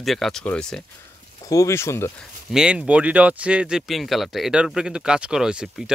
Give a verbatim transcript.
দিয়ে কাজ করা হয়েছে, খুবই সুন্দর। মেইন বডিটা হচ্ছে যে পিঙ্ক কালারটা, এটার উপরে কিন্তু কাজ করা হয়েছে।